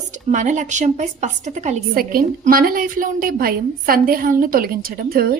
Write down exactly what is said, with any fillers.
మన లక్ష్యంపై స్పష్టత కలిగి. సెకండ్, మన లైఫ్ లో ఉండే భయం, సందేహాలను తొలగించడం. థర్డ్,